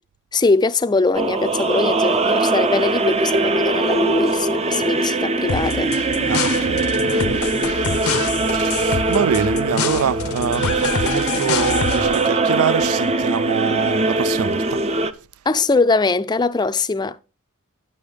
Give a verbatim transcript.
Sì, Piazza Bologna, Piazza Bologna, zona Corso Revele Libero, poi serve magari alla Luisa, queste università private. Ah, ok, ok, ok. Va bene, Emiliano, allora eh, mi ha fatto molto piacere chiacchierare, ci sentiamo la prossima volta. Assolutamente, alla prossima.